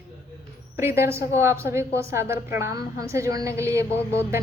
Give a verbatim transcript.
प्रिय दर्शकों, आप सभी को सादर प्रणाम। हमसे जुड़ने के लिए बहुत बहुत धन्यवाद।